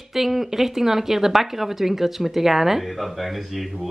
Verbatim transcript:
richting, richting dan een keer de bakker of het winkeltje moeten gaan, hè? Nee, dat Ben is hier gewoon